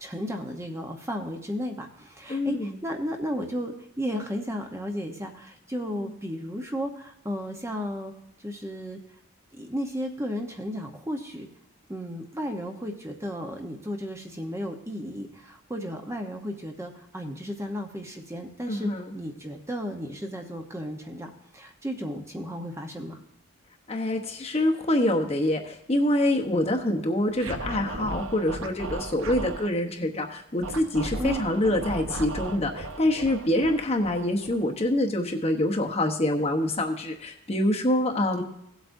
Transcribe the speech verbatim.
成长的这个范围之内吧。哎，那那那我就也很想了解一下，就比如说，呃，像就是那些个人成长，或许，嗯，外人会觉得你做这个事情没有意义，或者外人会觉得啊，你这是在浪费时间，但是你觉得你是在做个人成长，这种情况会发生吗？哎，其实会有的耶，因为我的很多这个爱好，或者说这个所谓的个人成长，我自己是非常乐在其中的。但是别人看来，也许我真的就是个游手好闲、玩物丧志。比如说，嗯。